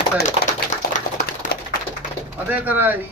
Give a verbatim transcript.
ಅದೇ ಥರ